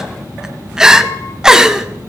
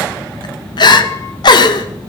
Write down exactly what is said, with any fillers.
(no speech)